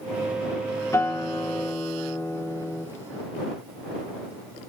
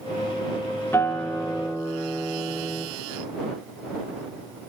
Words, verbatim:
(no speech)